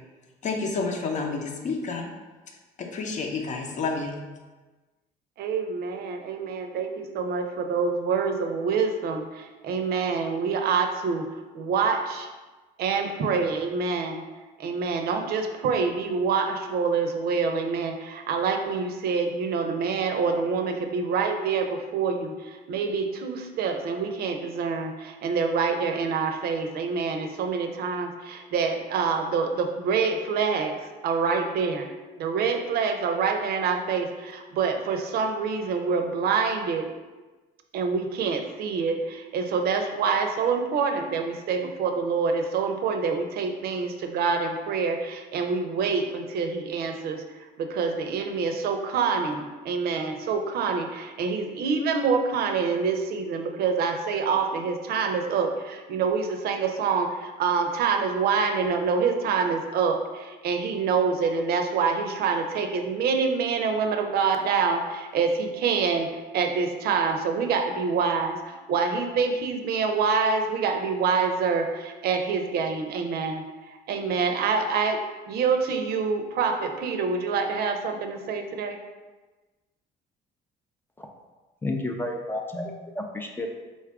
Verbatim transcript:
Thank you so much for allowing me to speak. Uh, I appreciate you guys. Love you. Amen. Amen. Thank you so much for those words of wisdom. Amen. We are to watch and pray. Amen. Amen. Don't just pray, be watchful as well. Amen. I like when you said, you know, the man or the woman could be right there before you, maybe two steps, and we can't discern, and they're right there in our face. Amen. And so many times that uh, the, the red flags are right there. The red flags are right there in our face, but for some reason we're blinded and we can't see it. And so that's why it's so important that we stay before the Lord. It's so important that we take things to God in prayer and we wait until he answers, because the enemy is so cunning. Amen. So cunning. And he's even more cunning in this season, because I say often his time is up. You know, we used to sing a song, um, time is winding up. No, his time is up. And he knows it, and that's why he's trying to take as many men and women of God down as he can at this time. So we got to be wise. While he think he's being wise, we got to be wiser at his game. Amen. Amen. I, I yield to you, Prophet Peter. Would you like to have something to say today? Thank you very much. I appreciate